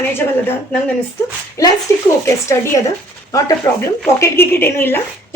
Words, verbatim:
Manageable ಅದ ನಂಗೆ ಅನಿಸ್ತು. ಇಲ್ಲ ಸ್ಟಿಕ್ ಓಕೆ ಸ್ಟಡಿ ಅದ, ನಾಟ್ ಅ ಪ್ರಾಬ್ಲಮ್. ಪಾಕೆಟ್ ಗಿಕೆಟ್ ಏನೂ ಇಲ್ಲ.